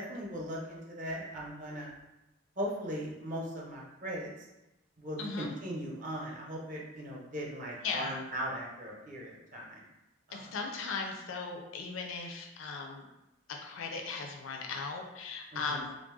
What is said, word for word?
Definitely will look into that. I'm gonna hopefully, most of my credits will Mhm. continue on. I hope it, you know, didn't, like, Yeah. run out after a period of time. Um Sometimes, though, even if, um, a credit has run out, um Mhm.